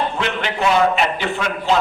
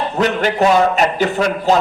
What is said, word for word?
will require a different quality.